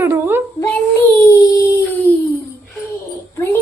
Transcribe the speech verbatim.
నువ్వు